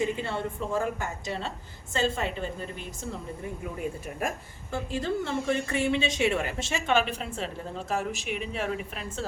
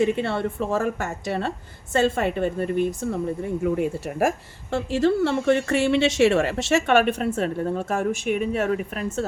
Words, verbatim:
ശരിക്കും ആ ഒരു ഫ്ലോറൽ പാറ്റേൺ സെൽഫായിട്ട് വരുന്ന ഒരു വീവ്സും നമ്മളിതിൽ ഇൻക്ലൂഡ് ചെയ്തിട്ടുണ്ട്. അപ്പം ഇതും നമുക്കൊരു ക്രീമിൻ്റെ ഷെയ്ഡ് പറയാം. പക്ഷേ കളർ ഡിഫറൻസ് കണ്ടില്ല നിങ്ങൾക്ക്, ആ ഒരു ഷെയ്ഡിൻ്റെ ആ ഒരു ഡിഫറൻസ്